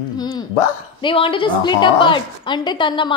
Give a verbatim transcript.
బా they want to just split apart అంటే తన